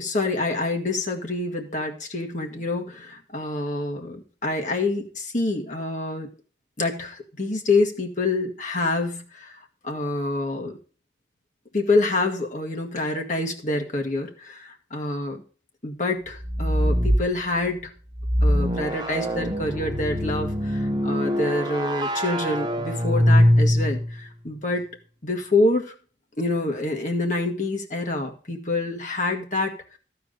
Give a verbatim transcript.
Sorry, I, I disagree with that statement. You know, uh, I, I see uh, that these days people have uh, people have uh, you know prioritized their career, uh, but uh, people had uh, prioritized their career, their love, uh, their uh, children before that as well. But before, you know in, in the nineties era, people had that